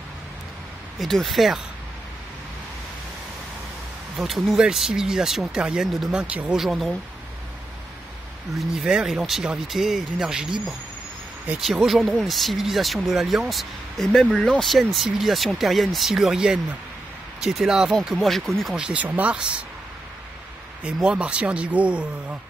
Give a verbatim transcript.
et de faire votre nouvelle civilisation terrienne de demain qui rejoindront l'univers et l'antigravité et l'énergie libre, et qui rejoindront les civilisations de l'Alliance et même l'ancienne civilisation terrienne silurienne qui était là avant, que moi j'ai connue quand j'étais sur Mars. Et moi, Martien Indigo, euh,